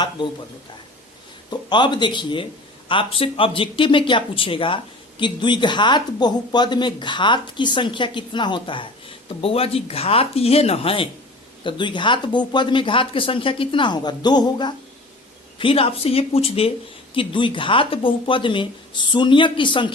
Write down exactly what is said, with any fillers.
घात बहुपद होता है। तो अब देखिए आपसे ऑब्जेक्टिव में क्या पूछेगा कि द्विघात बहुपद में घात की संख्या कितना होता है। तो बउआ जी घात ये न है, तो द्विघात बहुपद में घात की संख्या कितना होगा, दो होगा। फिर आपसे ये पूछ दे कि द्विघात बहुपद में शून्य की संख्या